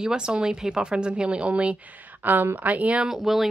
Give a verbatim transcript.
U S only, PayPal friends and family only. Um, I am willing